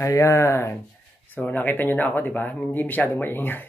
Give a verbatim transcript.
Ayan. So, nakita nyo na ako, di ba? Hindi masyadong maingay.